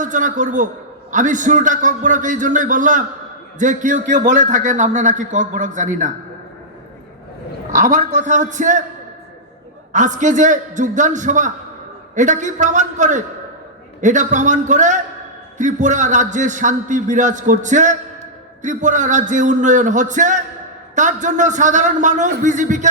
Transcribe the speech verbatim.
আলোচনা করব। আমি শুরুটা ককবরক এই জন্যই বললাম যে কেউ কেউ বলে থাকেন আমরা নাকি ককবরক জানি না। আমার কথা হচ্ছে আজকে যে যোগদান সভা এটা কি প্রমাণ করে? এটা প্রমাণ করে ত্রিপুরা রাজ্যে শান্তি বিরাজ করছে, ত্রিপুরা রাজ্যে উন্নয়ন হচ্ছে। তার জন্য সাধারণ মানুষ বিজেপিকে